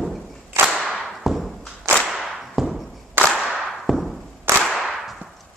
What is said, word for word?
(no speech)